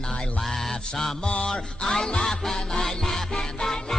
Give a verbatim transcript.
I laugh some more. I laugh and I laugh and I laugh.